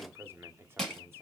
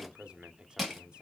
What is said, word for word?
imprisonment, except